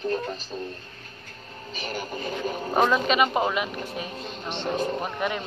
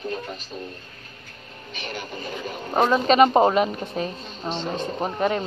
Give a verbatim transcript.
Paulan ka ng paulan kasi. Oh, may sipon ka rin.